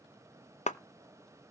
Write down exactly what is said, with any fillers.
(no speech)